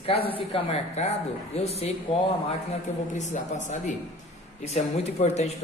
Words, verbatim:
Caso ficar marcado, eu sei qual a máquina que eu vou precisar passar ali. Isso é muito importante.